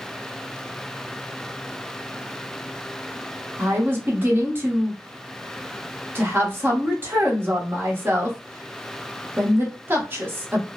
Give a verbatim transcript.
I was beginning to, to have some returns on myself when the Duchess